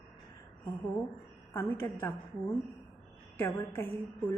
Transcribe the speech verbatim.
अहो आम्ही त्यात दाखवून त्यावर काही बोल